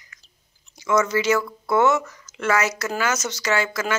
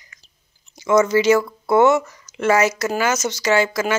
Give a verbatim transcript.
और वीडियो को लाइक करना, सब्सक्राइब करना।